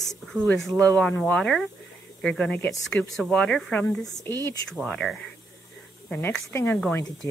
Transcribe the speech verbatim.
who is low on water, you're going to get scoops of water from this aged water. The next thing I'm going to do